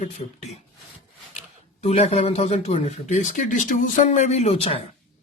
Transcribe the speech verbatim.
Fifty, to lakh eleven thousand two hundred fifty. इसके distribution में भी लोचा है।